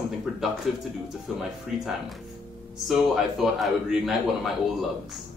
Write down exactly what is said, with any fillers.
something productive to do to fill my free time with. So I thought I would reignite one of my old loves.